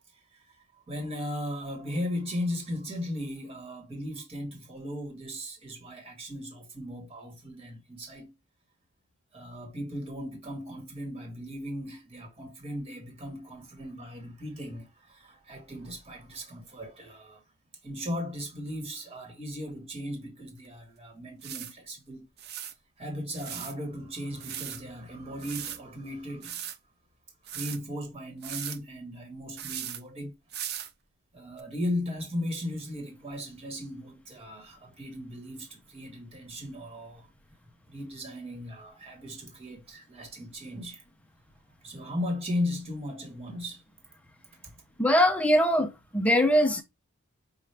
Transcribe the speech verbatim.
When uh, behavior changes consistently, uh, beliefs tend to follow. This is why action is often more powerful than insight. Uh, people don't become confident by believing they are confident, they become confident by repeating, acting despite discomfort. Uh, in short, disbeliefs are easier to change because they are uh, mental and flexible. Habits are harder to change because they are embodied, automated, reinforced by environment, and uh, emotionally rewarding. Uh, real transformation usually requires addressing both uh, updating beliefs to create intention or redesigning uh, habits to create lasting change. So, how much change is too much at once? Well, you know, there is